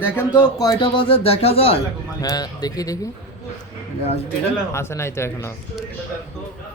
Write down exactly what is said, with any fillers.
দেখেন তো কয়টা বাজে দেখা যায়? হ্যাঁ দেখি দেখি আসে নাই তো এখনো।